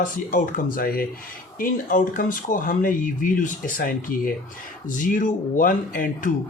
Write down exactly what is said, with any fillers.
सी outcomes आए हैं। इन outcomes को हमने ये वैल्यूज असाइन की है, ज़ीरो वन एंड टू।